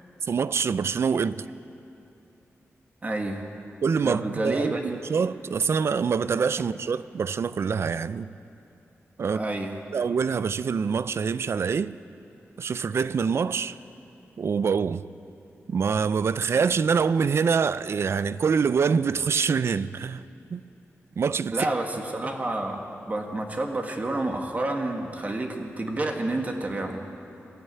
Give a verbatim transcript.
في ماتش برشلونه وانتر. ايوه. كل ما طب انت بتابع ليه بقى؟ الماتشات، اصل انا ما ما بتابعش ماتشات برشلونه كلها يعني. أه، ايوه. اولها بشوف الماتش هيمشي على ايه، بشوف الريتم الماتش وبقوم. ما ما بتخيلش ان انا اقوم من هنا، يعني كل الاجوان بتخش من هنا. ماتش لا بتسيب. بس بصراحة ب- ماتشات برشلونة مؤخرا تخليك تجبرك ان انت تتابعهم.